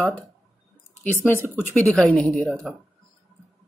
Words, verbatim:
साथ इसमें से कुछ भी दिखाई नहीं दे रहा था।